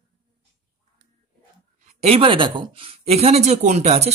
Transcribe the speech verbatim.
এইবারে দেখো এখানে যে কোণটা আছে